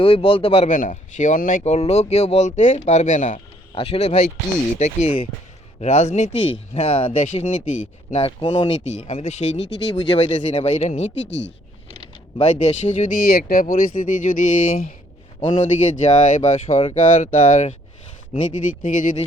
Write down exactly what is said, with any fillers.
কেউই বলতে পারবে না, সে অন্যায় করলেও কেউ বলতে পারবে না। আসলে ভাই কি এটা কি রাজনীতি না দেশের নীতি না কোনো নীতি? আমি তো সেই নীতিটাই বুঝে পাইতেছি না ভাই, এটা নীতি কি ভাই? দেশে যদি একটা পরিস্থিতি যদি অন্যদিকে যায় বা সরকার তার নীতি দিক থেকে যদি